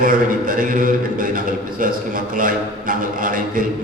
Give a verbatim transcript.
வாழ்வினை தருகிறவர் என்பதை நாங்கள் விசுவாசிக்கும் மக்களாய் நாங்கள் ஆணையத்தில்